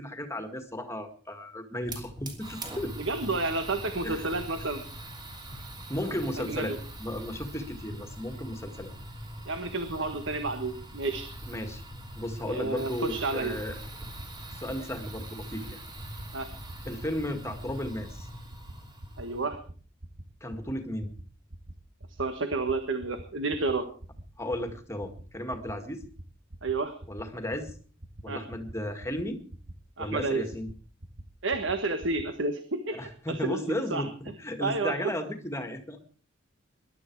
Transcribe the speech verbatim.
حاجات عالميه الصراحه ميت خالص بجد. يعني لو سالتك مسلسلات مثلا ممكن مسلسلات ما شفتش كتير بس ممكن مسلسلات يا عم نتكلم في الحوار ده تاني بعدين. ماشي ماشي بص هقول لك برضه نخش على سؤال سهل برضه لطيف يعني. ها الفيلم بتاع تراب الماس ايوه كان بطولة مين؟ اصل مش فاكر والله الفيلم ده. اديني خيارات. هقول لك اختيارات. كريم عبد العزيز ايوه ولا احمد عز ولا أه. احمد حلمي ولا آسر ياسين؟ ايه آسر ياسين آسر ياسين بص اصبر الاستعجال هيوديك في داهيه.